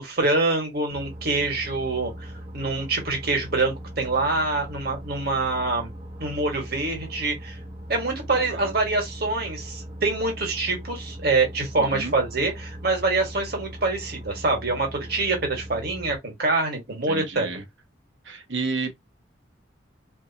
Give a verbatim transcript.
frango, num queijo, num tipo de queijo branco que tem lá, numa, numa, num molho verde. É muito pare... As variações, tem muitos tipos é, de formas uhum. de fazer, mas as variações são muito parecidas, sabe? É uma tortilha, pedaço de farinha, com carne, com molho, etcétera. E